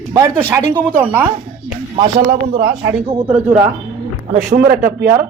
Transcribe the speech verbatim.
ভাই তো শার্টিং কবুতর না, মাশাআল্লাহ বন্ধুরা, শার্টিং কবুতরের জোড়া, অনেক সুন্দর একটা পেয়ার।